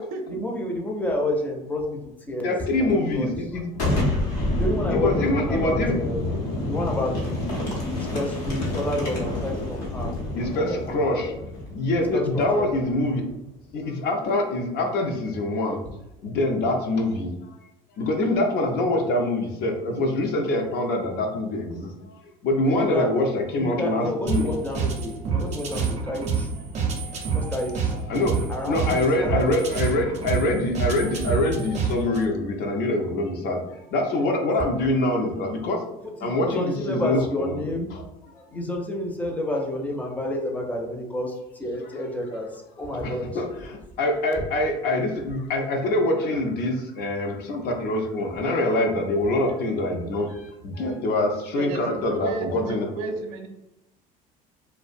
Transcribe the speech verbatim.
The movie, the movie I watched brought me to tears. There are three movies. It, it, it, it was even, it was even. The one about his first crush. Yes, that, that was his movie. It's after, it's after the season one. Then that movie. Because even that one, I've not watched that movie itself. It was recently I found out that that movie exists. But the one that I watched that came out last year. I know. No, I read, I read, I read, I read the, I read, the, I read the summary of it, and I knew that it was going to start. That's so. What, what I'm doing now is that because I'm watching this season. Your name. It's on the same level as your name and Violet Evergarden when it comes to tearjerkers. Oh my God. I I I I, this, I I started watching this um, Santa Claus one, and I realized that there were a lot of things that I did not get. There were strange characters that I've forgotten.